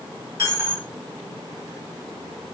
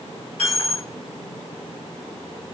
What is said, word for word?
(no speech)